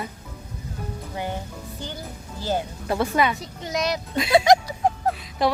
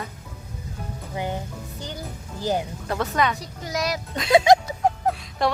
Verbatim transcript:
Resilient. Tapos na. Chiclet.